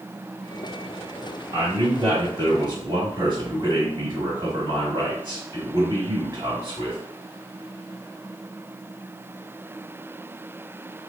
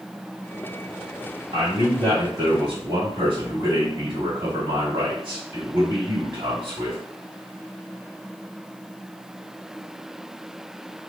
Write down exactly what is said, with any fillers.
I knew that if there was one person who could aid me to recover my rights, it would be you, Tom Swift.